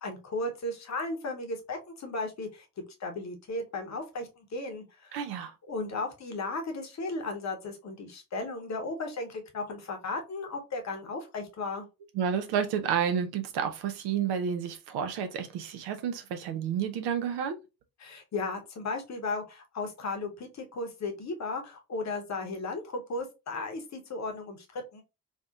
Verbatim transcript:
Ein kurzes, schalenförmiges Becken zum Beispiel gibt Stabilität beim aufrechten Gehen. Ah ja. Und auch die Lage des Schädelansatzes und die Stellung der Oberschenkelknochen verraten, ob der Gang aufrecht war. Ja, das leuchtet ein. Und gibt es da auch Fossilien, bei denen sich Forscher jetzt echt nicht sicher sind, zu welcher Linie die dann gehören? Ja, zum Beispiel bei Australopithecus sediba oder Sahelanthropus, da ist die Zuordnung umstritten.